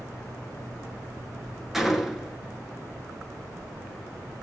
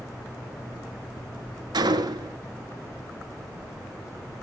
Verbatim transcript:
(no speech)